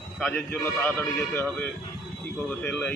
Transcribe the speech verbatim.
কাজের জন্য তাড়াতাড়ি যেতে হবে, কী করবো, তেল